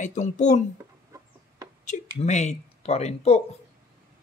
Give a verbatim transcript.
Itong pawn, checkmate pa rin po.